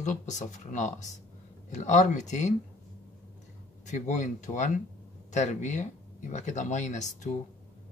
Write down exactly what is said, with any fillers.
مضروب بصفر ناقص الار ميتين في بوينت واحد تربيع، يبقى كده ماينس اتنين